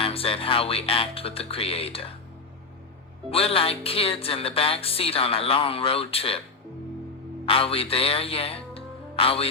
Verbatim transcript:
at how we act with the Creator. We're like kids in the back seat on a long road trip. Are we there yet? Are we